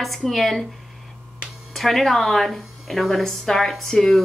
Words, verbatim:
skin, turn it on, and I'm gonna start to